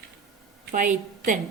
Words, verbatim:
Python.